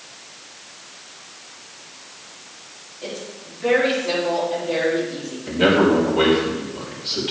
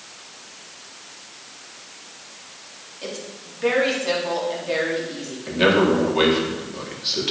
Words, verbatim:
It's very simple and very easy. Never run away from anybody. So